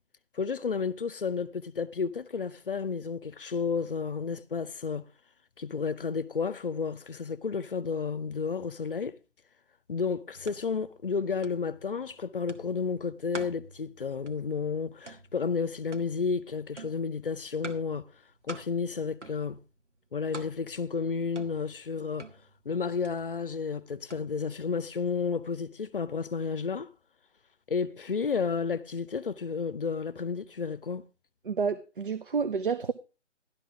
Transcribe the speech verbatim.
Faut juste qu'on amène tous, heu, notre petit tapis ou peut-être que la ferme, ils ont quelque chose, heu, un espace, heu, qui pourrait être adéquat. Faut voir parce que ça serait cool de le faire de dehors au soleil. Donc session yoga le matin, je prépare le cours de mon côté, les petites, heu, mouvements. Je peux ramener aussi de la musique, heu, quelque chose de méditation, heu, qu'on finisse avec, heu, voilà, une réflexion commune, heu, sur, heu, le mariage et heu, peut-être faire des affirmations, heu, positives par rapport à ce mariage-là. Et puis, heu, l'activité, toi, tu veux de l'après-midi, tu verrais quoi? Bah, du coup, bah, déjà trop